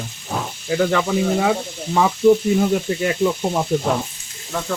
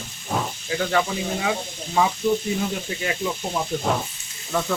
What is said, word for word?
এটা জাপানি মিনার মাত্র তিন হাজার থেকে এক লক্ষ মাছের দাম।